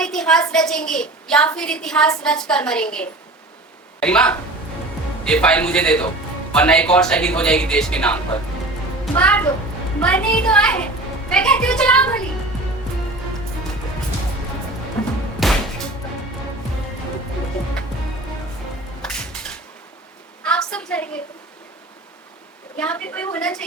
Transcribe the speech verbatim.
इतिहास रचेंगे या फिर इतिहास रच कर मरेंगे। माँ, ये फाइल मुझे दे दो वरना एक और शहीद हो जाएगी देश के नाम पर। मार दो, मरने ही तो आए हैं। मैं कहती हूँ चलाओ गोली। आप सब डरेंगे, यहाँ पे कोई होना चाहिए।